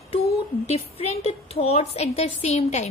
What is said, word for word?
two different thoughts at the same time.